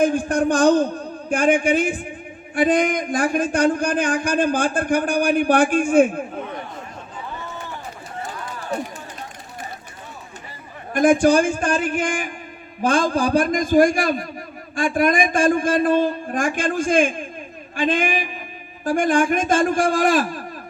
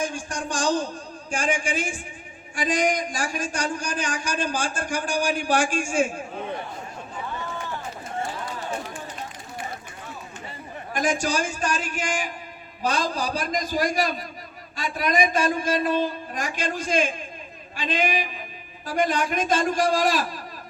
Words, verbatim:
વિસ્તારમાં આવું ત્યારે કરીશ અને લાખણી તાલુકાને આખાને માતર ખવડાવવાની બાકી છે એટલે ચોવીસ તારીખે વાવ ભાભર ને સોયગામ આ ત્રણેય તાલુકાનું રાખેલું છે અને તમે લાખણી તાલુકા વાળા